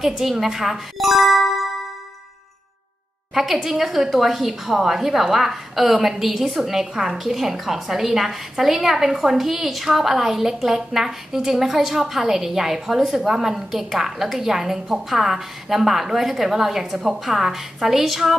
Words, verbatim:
เกจจิ้งนะคะแพคเกจจิ้งก็คือตัวหีบห่อที่แบบว่าเออมันดีที่สุดในความคิดเห็นของซารี่นะซารี่เนี่ยเป็นคนที่ชอบอะไรเล็กๆนะจริงๆไม่ค่อยชอบพาเลทใหญ่ๆเพราะรู้สึกว่ามันเกะกะแล้วก็อย่างหนึ่งพกพาลำบากด้วยถ้าเกิดว่าเราอยากจะพกพาซารี่ชอบ